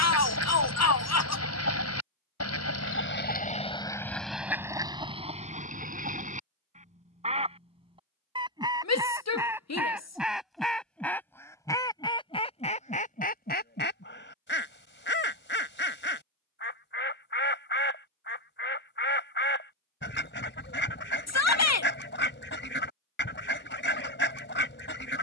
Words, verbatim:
Ow, ow, ow, ow. Mister Penis.